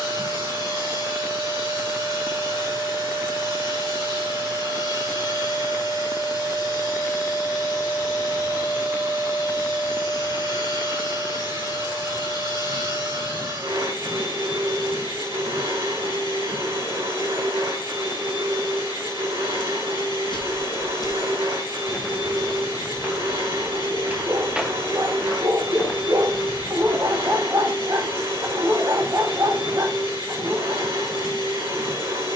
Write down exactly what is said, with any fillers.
(no speech)